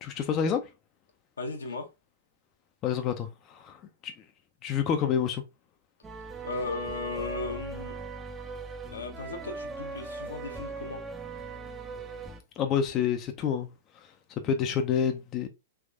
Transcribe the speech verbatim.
Tu veux que je te fasse un exemple? Vas-y, dis-moi. Par exemple, attends. Tu, tu veux quoi comme émotion? Euh... euh, par exemple, toi, tu doubles souvent des films comment? Ah, moi, c'est c'est tout, hein. Ça peut être des shonen, des,